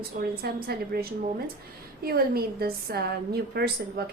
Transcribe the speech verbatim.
or in some celebration moments, you will meet this uh, new person working